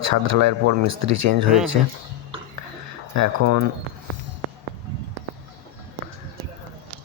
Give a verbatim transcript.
ছাদ ঢালাইয়ের পর মিস্ত্রি চেঞ্জ হয়েছে। এখন